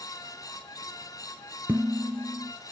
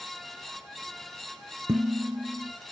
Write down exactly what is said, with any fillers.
(no speech)